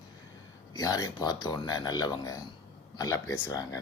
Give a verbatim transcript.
யாரையும் பார்த்த உடனே நல்லவங்க, நல்லா பேசுகிறாங்க,